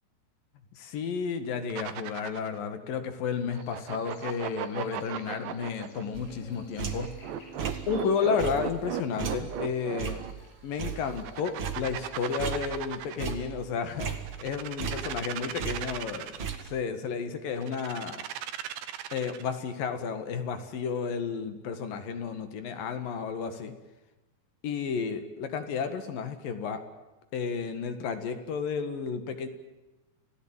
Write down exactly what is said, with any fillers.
Sí, ya llegué a jugar, la verdad. Creo que fue el mes pasado que logré terminar. Me tomó muchísimo tiempo. Un juego, la verdad, impresionante. Eh, me encantó la historia del pequeñín. O sea, es un personaje muy pequeño. Se, se le dice que es una eh, vasija, o sea, es vacío el personaje, no, no tiene alma o algo así. Y la cantidad de personajes que va eh, en el trayecto del pequeño.